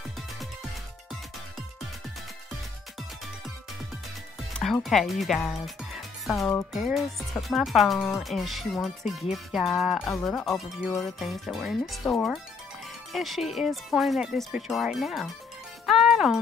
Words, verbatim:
Okay, you guys. So Paris took my phone and she wants to give y'all a little overview of the things that were in the store. And she is pointing at this picture right now. I don't